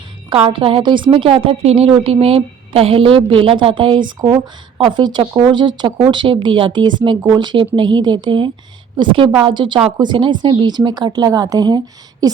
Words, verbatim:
काट रहा है। तो इसमें क्या होता है, फेनी रोटी में पहले बेला जाता है इसको और फिर चकोर जो चकोर शेप दी जाती है, इसमें गोल शेप नहीं देते हैं। उसके बाद जो चाकू से ना इसमें बीच में कट लगाते हैं। इस